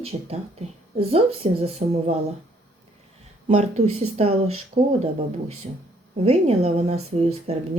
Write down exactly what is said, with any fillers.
читати. Зовсім засумувала. Мартусі стало шкода бабусю. Вийняла вона свою скарбницю.